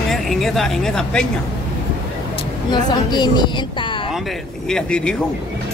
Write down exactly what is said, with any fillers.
En esa, en esa peña. No son quinientas. Hombre, sí, así dijo.